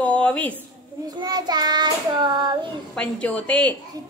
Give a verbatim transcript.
ચોવીસ, કૃષ્ણ ચાર ચોવીસ, પંચોતેર.